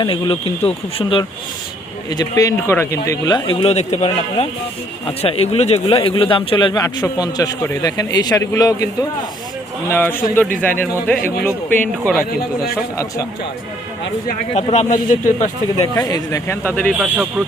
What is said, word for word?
এগুলো কিন্তু খুব সুন্দর, এই যে পেন্ট করা কিন্তু এগুলা, এগুলো দেখতে পারেন আপনারা। আচ্ছা, এগুলো যেগুলো এগুলো দাম চলে আসবে আটশো পঞ্চাশ করে। দেখেন এই শাড়িগুলোও কিন্তু সুন্দর ডিজাইনের মধ্যে, এগুলো পেন্ট করা কিন্তু দর্শক। আচ্ছা, তারপর আমরা যদি একটু এই পাশ থেকে দেখাই, এই যে দেখেন তাদের এই পাশেও